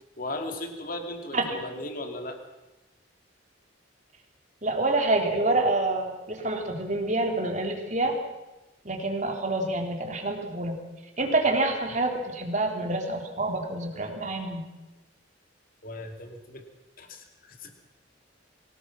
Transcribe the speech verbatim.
وهل وصلتوا بقى ان انتوا بقيتوا مهنيين ولا لا؟ لا ولا حاجة، الورقة لسه محتفظين بيها اللي كنا بنقلب فيها، لكن بقى خلاص يعني كانت أحلام طفولة. أنت كان إيه أحسن حاجة كنت بتحبها في المدرسة أو صحابك أو ذكريات معاهم؟ وانت كنت بت...